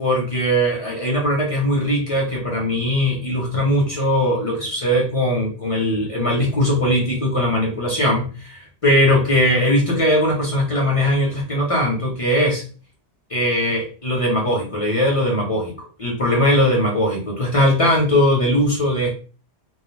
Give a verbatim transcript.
porque hay hay una palabra que es muy rica, que para mí ilustra mucho lo que sucede con, con el, el mal discurso político y con la manipulación, pero que he visto que hay algunas personas que la manejan y otras que no tanto, que es eh, lo demagógico, la idea de lo demagógico, el problema de lo demagógico. Tú estás al tanto del uso de